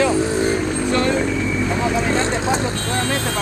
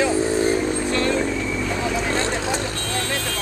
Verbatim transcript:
Vamos a caminar despacio nuevamente.